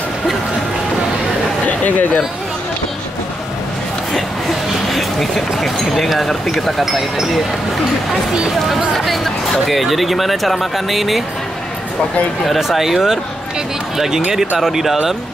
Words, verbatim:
Ya gak, Gar? Dia nggak ngerti, kita katain aja ya. Oke, jadi gimana cara makannya ini? Ada sayur, dagingnya ditaruh di dalam.